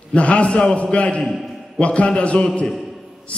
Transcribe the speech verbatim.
na hasa wafugaji wa kanda zote.